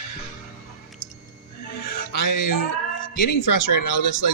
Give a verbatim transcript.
I'm getting frustrated, and I'll just like